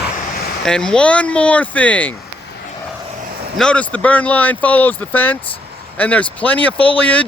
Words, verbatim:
And one more thing. Notice the burn line follows the fence, and there's plenty of foliage